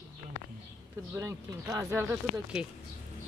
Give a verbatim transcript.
Tudo branquinho. Tudo branquinho. Então as velas tá tudo aqui.